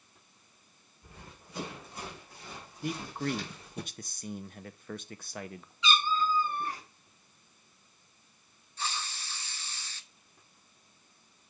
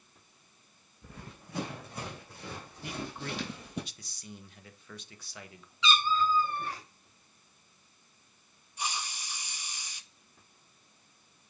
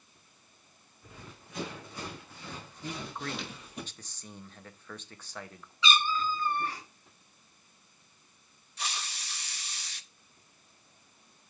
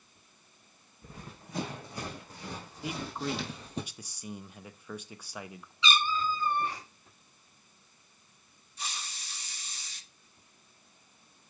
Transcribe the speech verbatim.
The green, which this scene had at first excited,